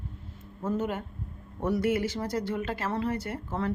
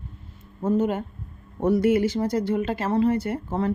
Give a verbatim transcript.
বন্ধুরা, হলদি ইলিশ মাছের ঝোলটা কেমন হয়েছে কমেন্ট